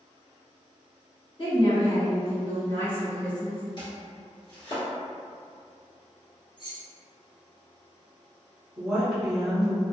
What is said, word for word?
They've never had anything really nice for Christmas. What do you know?